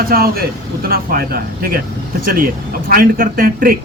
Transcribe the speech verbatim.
चाहोगे उतना फायदा है। ठीक है, तो चलिए अब फाइंड करते हैं ट्रिक।